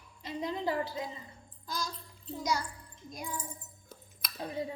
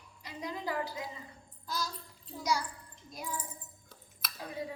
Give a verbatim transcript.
എന്താണ് ഡോക്ടറെ? ആ എന്താ